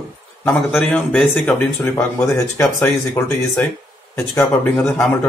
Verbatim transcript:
நமக்கு தெரியும் பேசிக் அப்படின்னு சொல்லி பார்க்கும்போது h cap psi is equal to E psi. h cap அப்படிங்கிறது ஹாமில்டன்